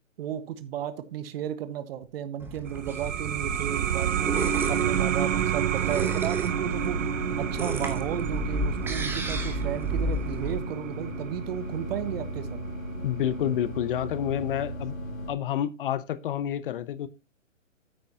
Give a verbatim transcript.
वो कुछ बात अपनी शेयर करना चाहते हैं, मन के अंदर दबाते नहीं होते उस बात को, अपने माँ बाप के साथ बताए। पर आप उनको जब वो अच्छा माहौल दोगे, उसको उनके साथ जो फ्रेंड की तरह बिहेव करोगे भाई, तभी तो वो खुल पाएंगे आपके साथ। बिल्कुल बिल्कुल, जहां तक मैं मैं अब अब हम आज तक तो हम ये कर रहे थे कि